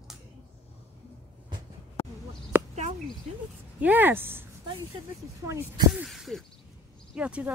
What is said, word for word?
two thousand two? Yes. I thought you said this is twenty twenty-two. Yeah, two thousand.